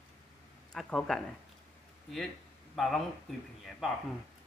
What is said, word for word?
啊，口感呢？伊个肉拢规片的爆片，